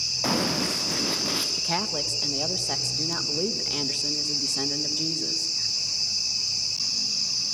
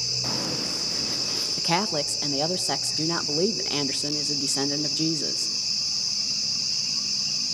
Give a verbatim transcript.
The Catholics and the other sects do not believe that Anderson is a descendant of Jesus.